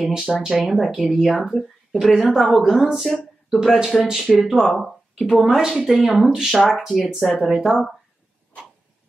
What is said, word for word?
No instante ainda, aquele yantra representa a arrogância do praticante espiritual, que por mais que tenha muito Shakti, etc e tal,